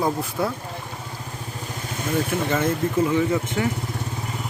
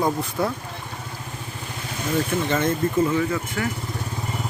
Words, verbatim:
অবস্থা দেখছেন, গাড়ি বিকল হয়ে যাচ্ছে।